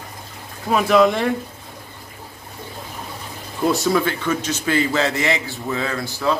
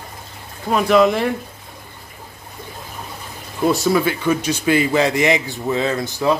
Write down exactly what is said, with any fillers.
Come on, darling. Of course, some of it could just be where the eggs were and stuff.